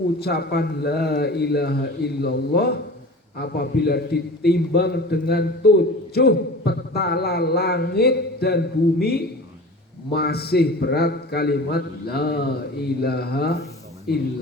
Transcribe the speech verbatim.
ucapan la ilaha illallah apabila ditimbang dengan tujuh petala langit dan bumi masih berat kalimat la ilaha illallah.